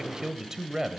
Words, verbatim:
killed the two rabbits.